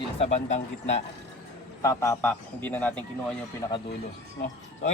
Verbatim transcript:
sa bandang gitna tatapak. Hindi na natin kinuha yung pinakadulo, no? So